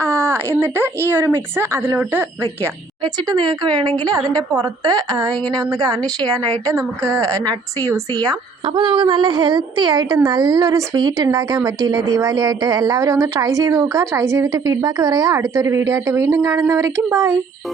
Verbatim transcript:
എന്നിട്ട് ഈ ഒരു മിക്സ് അതിലോട്ട് വെക്കുക. വെച്ചിട്ട് നിങ്ങൾക്ക് വേണമെങ്കിൽ അതിൻ്റെ പുറത്ത് ഇങ്ങനെ ഒന്ന് ഗാർണിഷ് ചെയ്യാനായിട്ട് നമുക്ക് നട്ട്സ് യൂസ് ചെയ്യാം. അപ്പോൾ നമുക്ക് നല്ല ഹെൽത്തി ആയിട്ട് നല്ലൊരു സ്വീറ്റ് ഉണ്ടാക്കാൻ പറ്റിയില്ലേ ദീപാവലി ആയിട്ട്. എല്ലാവരും ഒന്ന് ട്രൈ ചെയ്ത് നോക്കുക. ട്രൈ ചെയ്തിട്ട് ഫീഡ്ബാക്ക് പറയുക. അടുത്തൊരു വീഡിയോ ആയിട്ട് വീണ്ടും കാണുന്നവരേക്കും ബൈ.